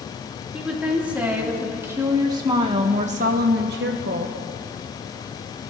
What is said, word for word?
He would then say, with a peculiar smile more solemn than cheerful.